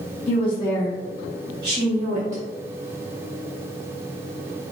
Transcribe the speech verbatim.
He was there. She knew it.